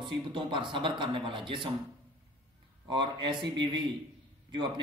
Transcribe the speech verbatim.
मुसीबतों पर सब्र करने वाला जिस्म, और ऐसी बीवी जो अपने